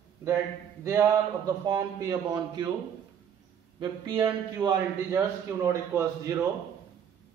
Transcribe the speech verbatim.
that they are of the form P upon Q, where P and Q are integers, Q naught equals zero.